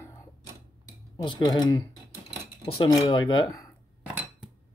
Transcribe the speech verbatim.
let's go ahead and we'll simulate it like that.